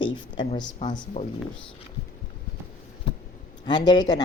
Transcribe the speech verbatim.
safe and responsible use. Handa ka na.